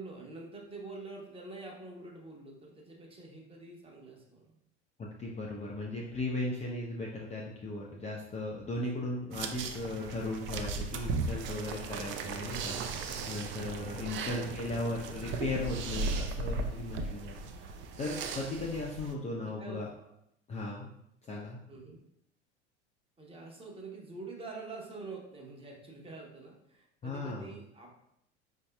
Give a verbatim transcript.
नंतर ते बोलल्यावर त्यांनाही आपण उलट बोललो तर त्याच्यापेक्षा हे कधीही चांगलं असतं. अगदी बरोबर. म्हणजे prevention is better than cure. जास्त दोन्हीकडून आधीच अ, ठरवून ठेवायचं की इन्सल्ट वगैरे करायचं नाही, नाही का? नंतर इन्सल्ट केल्यावर रिपेअर होत नाही असंही म्हटलं जातं. तर कधी-कधी असं होतं ना हो काय बघा. होतं? हां, सांगा. हं, हं. म्हणजे असं होतं ना, की जोडीदाराला सहन होत नाही. म्हणजे ॲक्चुअली काय होतं ना, कधी-कधी हां.